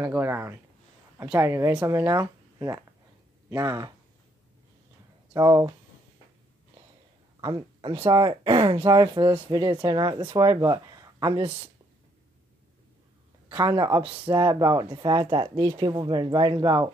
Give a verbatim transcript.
I'm gonna go down. I'm trying to raise something now. Nah. Nah. So I'm I'm sorry I'm sorry for this video to turn out this way, but I'm just kinda upset about the fact that these people have been writing about